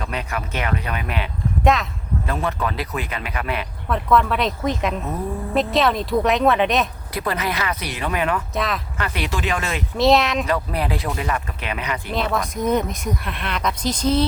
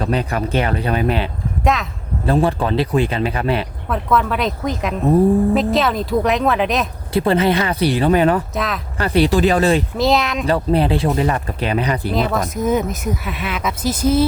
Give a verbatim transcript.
กับแม่คำแก้วเลยใช่ไหมแม่จ้าแล้วงวดก่อนได้คุยกันไหมครับแม่งวดก่อนไม่ได้คุยกันแม่แก้วนี่ถูกไล่งวดแล้วเด้ที่เปิ้ลให้ห้าสี่เนาะแม่เนาะจ้าห้าสี่ตัวเดียวเลยแม่แล้วแม่ได้โชคได้ลาบกับแกไหมห้าสี่แม่บอกซื้อไม่ซื้อห้าห้ากับซี่ซี่